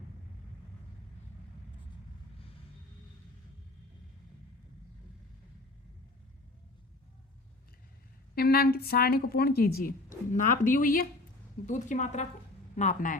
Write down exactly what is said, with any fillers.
निम्नांकित सारणी को पूर्ण कीजिए। नाप दी हुई है, दूध की मात्रा को नापना है।